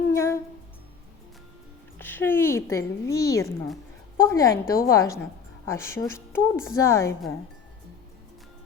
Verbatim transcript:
Вчитель, вірно. Погляньте уважно. А що ж тут зайве?